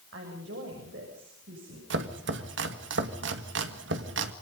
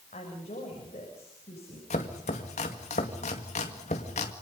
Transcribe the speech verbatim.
I'm enjoying this, you see.